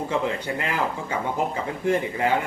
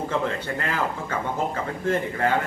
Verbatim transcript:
กระเบิด Channel ก็กลับมาพบกับเพื่อนๆอีกแล้ว